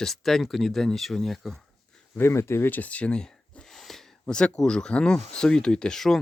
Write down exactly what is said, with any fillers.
чистенько, ніде нічого ніякого. Вимитий, вичищений. Оце кожух. А ну, совітуйте, що